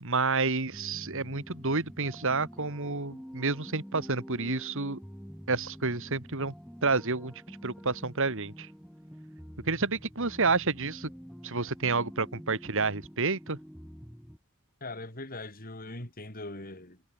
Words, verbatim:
Mas é muito doido pensar como, mesmo sempre passando por isso, essas coisas sempre vão trazer algum tipo de preocupação pra gente. Eu queria saber o que que você acha disso, se você tem algo pra compartilhar a respeito. Cara, é verdade, eu, eu entendo.